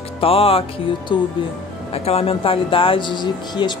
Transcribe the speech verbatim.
TikTok, YouTube, aquela mentalidade de que as